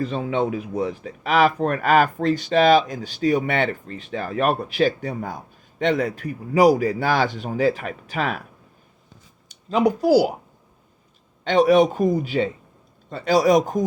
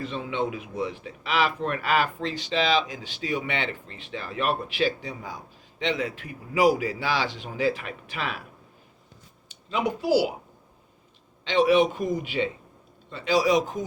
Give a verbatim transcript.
on notice was the eye for an eye freestyle and the Stillmatic freestyle. Y'all go check them out. That let people know that Nas is on that type of time. Number four, L L Cool J. L L Cool